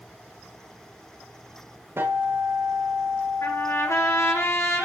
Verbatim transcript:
(no speech)